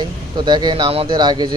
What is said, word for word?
তো দেখেন আমাদের আগে যে